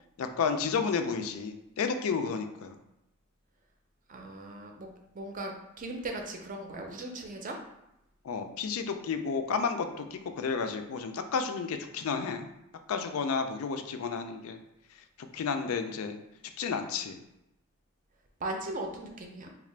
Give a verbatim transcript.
약간 지저분해 보이지. 때도 끼고 그러니까. 아, 뭐, 뭔가 기름때 같이 그런 거야. 우중충해져? 어, 피지도 끼고 까만 것도 끼고 그래가지고 좀 닦아주는 게 좋기는 해. 닦아주거나 목욕을 시키거나 하는 게 좋긴 한데 이제 쉽진 않지. 만지면 어떤 느낌이야?